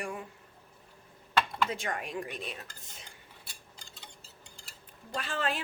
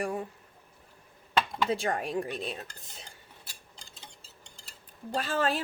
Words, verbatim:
the dry ingredients. Wow, I am